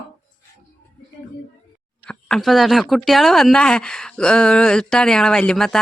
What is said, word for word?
അപ്പോൾ കേട്ടോ കുട്ടികൾ വന്ന ഇട്ടാണ് ഞങ്ങളെ വല്യമ്മ